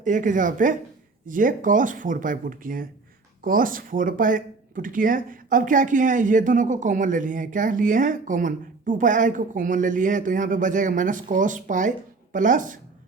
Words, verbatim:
एक जगह पे ये कॉस फोर पाई पुट किए हैं, कॉस फोर पाई पुट किए हैं। अब क्या किए हैं, ये दोनों को कॉमन ले लिए हैं। क्या लिए हैं, कॉमन, टू पाई आई को कॉमन ले लिए हैं। तो यहाँ पे बचेगा माइनस कॉस पाई प्लस